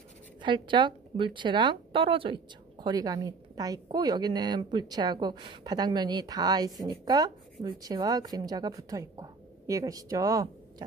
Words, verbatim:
살짝 물체랑 떨어져 있죠. 거리감이 나 있고 여기는 물체하고 바닥면이 닿아 있으니까 물체와 그림자가 붙어 있고 이해가시죠? 자,